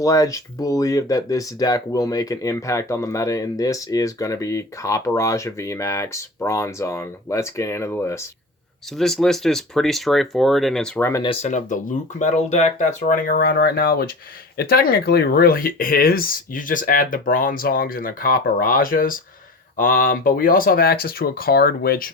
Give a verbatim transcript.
pledged believe that this deck will make an impact on the meta, and this is going to be Copperajah V MAX Bronzong. Let's get into the list. So this list is pretty straightforward, and it's reminiscent of the Luke Metal deck that's running around right now, which it technically really is. You just add the Bronzongs and the Copperajahs. Um, but we also have access to a card which